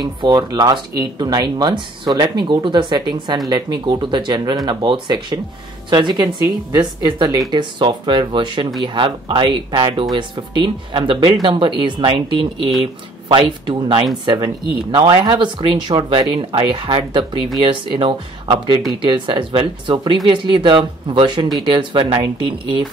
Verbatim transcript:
for last eight to nine months. So let me go to the settings and let me go to the general and about section. So as you can see, this is the latest software version. We have iPadOS fifteen and the build number is nineteen A five two nine seven E. Now I have a screenshot wherein I had the previous you know update details as well. So previously the version details were nineteen A